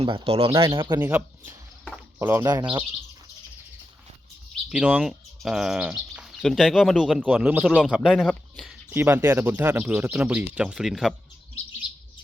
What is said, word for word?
บาทต่อรองได้นะครับคันนี้ครับต่อรองได้นะครับพี่น้องอ่าสนใจก็มาดูกันก่อนหรือมาทดลองขับได้นะครับที่บ้านแต้ตำบลธาตุอำเภอรัตนบุรีจังหวัดสุรินทร์ครับ